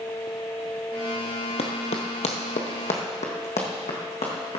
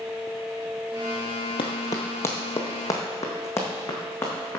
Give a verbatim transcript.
(no speech)